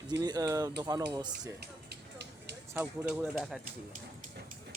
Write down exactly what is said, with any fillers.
জিনিস দোকানও বসছে, সব ঘুরে ঘুরে দেখাচ্ছি।